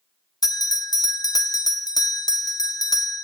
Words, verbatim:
(no speech)